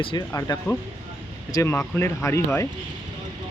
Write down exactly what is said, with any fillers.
আর দেখো যে মাখনের হাঁড়ি হয়